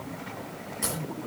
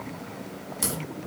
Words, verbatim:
(no speech)